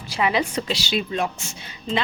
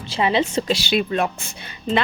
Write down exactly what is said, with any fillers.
Channel ಸುಖಶ್ರೀ vlogs.